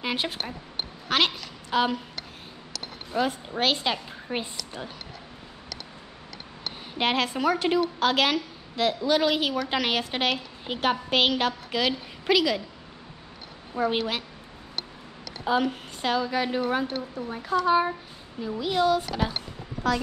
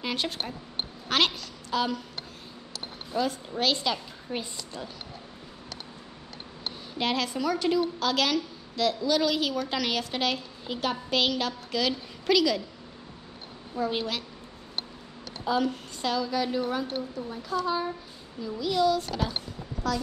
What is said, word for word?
and subscribe on it. Um, Rose, raise that crystal. Dad has some work to do again. That literally he worked on it yesterday. He got banged up good, pretty good. Where we went. Um, so we're gonna do a run through with my car, new wheels. Gotta